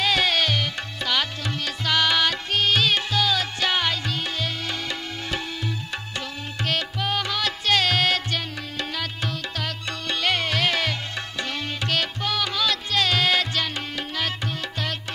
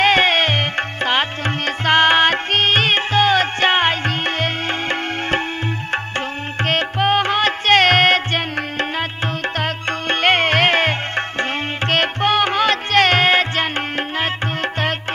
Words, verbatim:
साथ में साथी तो चाहिए, झूम के पहुँचे जन्नत तक ले, झूम के पहुँचे जन्नत तक